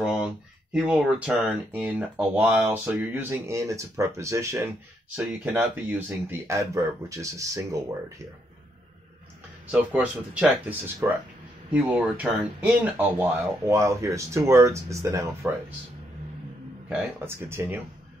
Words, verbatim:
wrong. He will return in a while. So you're using in, it's a preposition. So you cannot be using the adverb, which is a single word here. So of course with the check, this is correct. He will return in a while. A while here is two words, it's the noun phrase. Okay, let's continue.